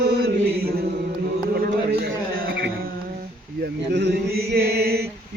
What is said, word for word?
ನೂರು ವರ್ಷ ಎಂದು ಹೀಗೆ